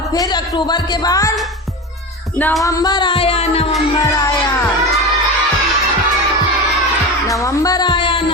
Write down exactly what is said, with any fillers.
फिर अक्टूबर के बाद नवंबर आया, नवंबर आया, नवंबर आया।